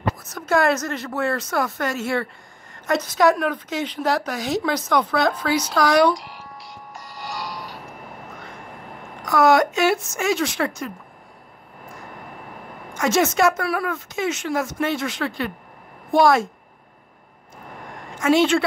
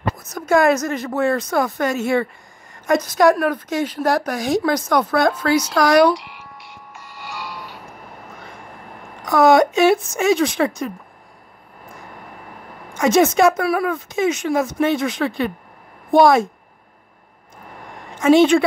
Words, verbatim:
What's up, guys? It is your boy Airsoft Fatty here. I just got a notification that the Hate Myself Rap Freestyle, uh, it's age restricted. I just got the notification that's been age restricted. Why? I need your